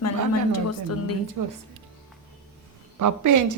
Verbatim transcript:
మళ్ళీ మంచిగా వస్తుంది. పప్పు వేయించి